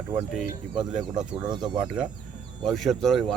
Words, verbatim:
అటువంటి ఇబ్బంది లేకుండా చూడడంతో పాటుగా భవిష్యత్తులో